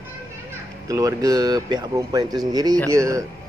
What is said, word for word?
keluarga pihak perempuan itu sendiri ya. dia